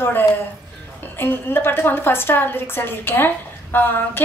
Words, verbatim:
இந்த படத்துக்கு வந்து ஃபர்ஸ்டா லிரிக்ஸ் எழுதியிருக்கேன்.